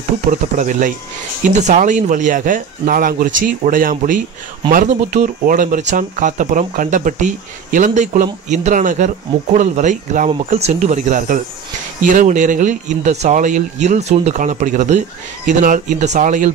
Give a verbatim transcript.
பொருத்தப்படவில்லை. இந்த சாலையின் வழியாக நாலாங்குறிச்சி, உடையாம்புலி, மருதமுத்தூர், ஓடம்பெருச்சான், காத்தபுரம், கண்டப்பட்டி, இலந்தைக்குளம், இந்திராநகர், முக்கூடல் வரை கிராம மக்கள் சென்று வருகிறார்கள். இரவு நேரங்களில் இந்த சாலையில் இருள் சூழ்ந்து காணப்படுகிறது. இதனால் இந்த சாலையில்